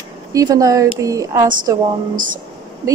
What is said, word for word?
Even though the Asda ones